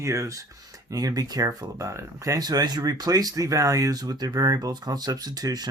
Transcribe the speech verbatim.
use, and you're going to be careful about it. Okay, so as you replace the values with their variables called substitution,